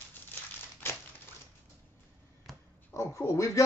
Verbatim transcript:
Oh, cool. We've got